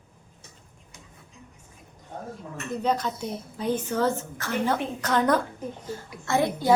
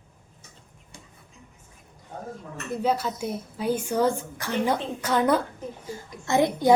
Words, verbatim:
दिव्या खाते भाई, सहज खाणं खाणं अरे